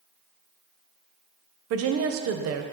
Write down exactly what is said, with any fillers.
Virginia stood there,